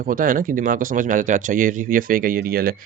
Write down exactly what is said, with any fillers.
होता है ना कि दिमाग को समझ में आ जाता है, अच्छा ये ये फेक है, ये रियल है।